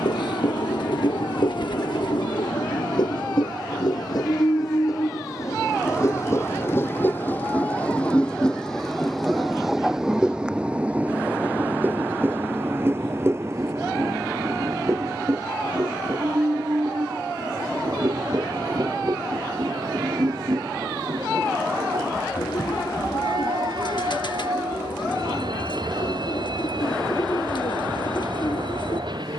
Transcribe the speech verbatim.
(no speech)